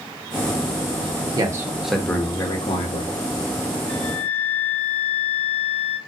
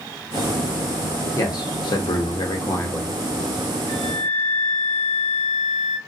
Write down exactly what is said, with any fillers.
Yes, said Bruno very quietly.